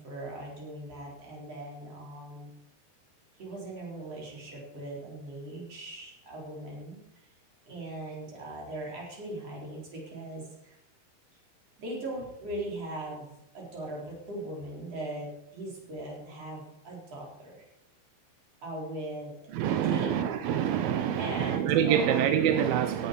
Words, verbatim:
for uh, doing that. And then um, he was in a relationship with a mage, a woman, and uh, they're actually hiding. It's because they don't really have a daughter, but the woman that he's with have a daughter uh, with the king. I And didn't get that. I um, didn't get the last part.